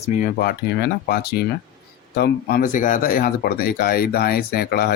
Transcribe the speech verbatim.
दसवीं में, आठवीं में ना, पाँचवीं में, तब हमें सिखाया था यहाँ से पढ़ते हैं इकाई, दहाई, सैकड़ा,